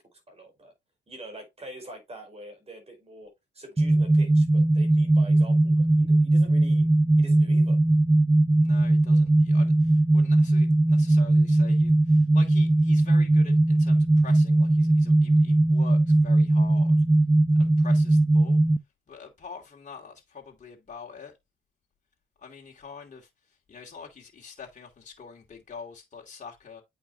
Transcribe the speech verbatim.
talks quite a lot, but you know, like players like that where they're a bit more subdued on the pitch, but they lead by example. But he, he doesn't really, he doesn't do either. No, he doesn't. He, I wouldn't necessarily necessarily say he like he, he's very good in, in terms of pressing. Like he's, he's a, he he works very hard and presses the ball. But apart from that, that's probably about it. I mean, he kind of, you know, it's not like he's he's stepping up and scoring big goals like Saka